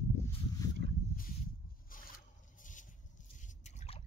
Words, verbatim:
(no speech)